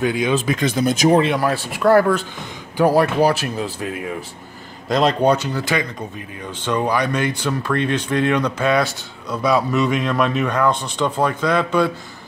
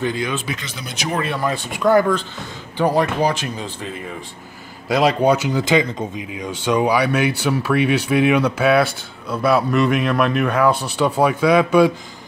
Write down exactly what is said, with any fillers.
videos because the majority of my subscribers don't like watching those videos. They like watching the technical videos. So I made some previous video in the past about moving in my new house and stuff like that, but